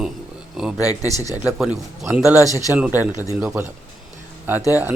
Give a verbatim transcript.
Brightness section, ఇట్లా కొన్ని వందల సెక్షన్లు ఉంటాయి అన్నట్లు దీని లోపల. అయితే